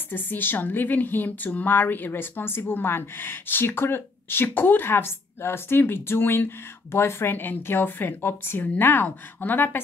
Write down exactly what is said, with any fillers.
decision, leaving him to marry a responsible man. She could she could have uh, still be doing boyfriend and girlfriend up till now. Another person